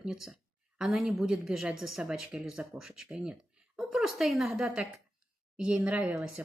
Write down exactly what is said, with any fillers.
умница. Она не будет бежать за собачкой или за кошечкой, нет. Ну, просто иногда так ей нравилось